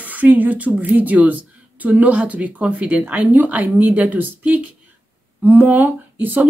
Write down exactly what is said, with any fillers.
free YouTube videos to know how to be confident. I knew I needed to speak more. It's only